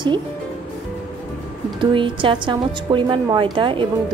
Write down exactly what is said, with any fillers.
দুই চা চামচ পরিমাণ ময়দা এবং